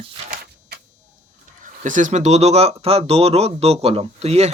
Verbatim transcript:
जैसे इसमें दो दो का था, दो रो दो कॉलम, तो ये